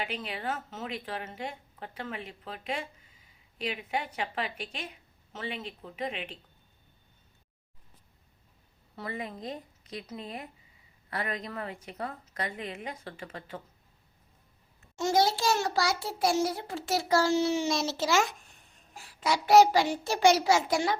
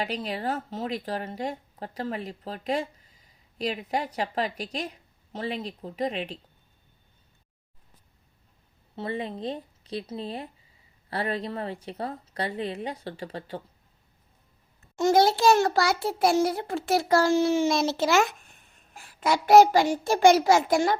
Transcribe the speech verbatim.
கடைஞ்சதும் மூடி திறந்து கொத்தமல்லி போட்டு எடுத்தால் சப்பாத்திக்கு முள்ளங்கி கூட்டு ரெடி. முள்ளங்கி கிட்னியை ஆரோக்கியமாக வச்சுக்கும், கல் இல்லை சுத்தப்படுத்தும். உங்களுக்கு எங்கள் பார்த்து தந்துட்டு பிடிச்சிருக்கோன்னு நினைக்கிறேன். சப்ஸ்கிரைப் பண்ணிட்டு பெல் பட்டனை